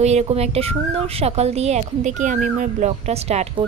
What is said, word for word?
তো এরকম একটা সুন্দর সকাল দিয়ে এখন থেকে আমি আমার ব্লগটা স্টার্ট করছি।